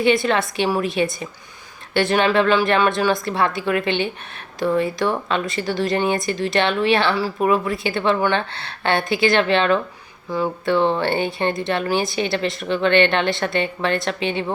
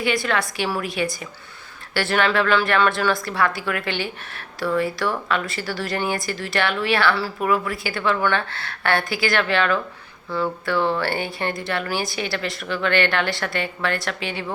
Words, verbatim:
খেয়েছিল, আজকে মুড়ি খেয়েছে। তো এই জন্য আমি ভাবলাম যে আমার জন্য আজকে ভাতই করে ফেলি। তো এই তো আলু সিদ্ধ দুইটা নিয়েছি, দুইটা আলুই আমি পুরোপুরি খেতে পারবো না, থেকে যাবে আরও। তো এইখানে দুইটা আলু নিয়েছি, এটা প্রেসার কুকারে ডালের সাথে একবারে চাপিয়ে দিব।